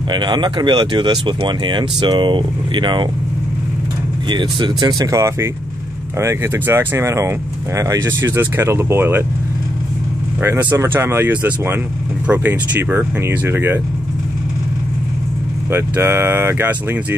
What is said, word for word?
And I'm not going to be able to do this with one hand, so, you know, it's, it's instant coffee. I make it the exact same at home. I just use this kettle to boil it. Right, in the summertime I'll use this one. Propane's cheaper and easier to get. But uh, gasoline's easier.